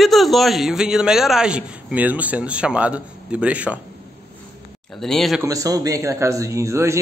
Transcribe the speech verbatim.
das lojas e vendia na minha garagem, mesmo sendo chamado de brechó. Galerinha, já começamos bem aqui na Casa dos Jeans hoje.